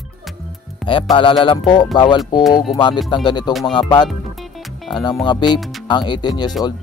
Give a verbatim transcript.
Ayan, paalala lang po, bawal po gumamit ng ganitong mga pad, uh, ng mga vape ang eighteen years old